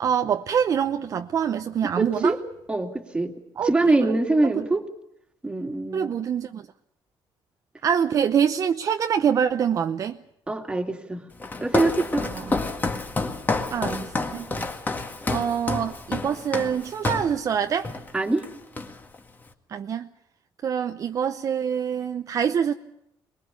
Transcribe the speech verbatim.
어, 뭐 펜 이런 것도 다 포함해서 그냥 아무거나? 그치? 어, 그치. 어, 집안에 그래. 있는 어, 그, 생활용품? 그래, 음, 뭐든지 보자. 아, 대, 대신 최근에 개발된 거 안 돼? 어, 알겠어. 나 생각했어. 아, 알겠어. 어, 이것은 충전해서 써야 돼? 아니? 아니야. 그럼 이것은 다이소에서